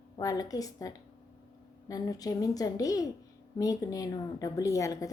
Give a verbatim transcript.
వాళ్ళకి ఇస్తాడు. నన్ను క్షమించండి, మీకు నేను డబ్బులు ఇవ్వాలి కదా,